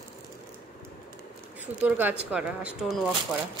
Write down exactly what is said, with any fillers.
সুতোর কাজ করা আর স্টোন ওয়ার্ক করা।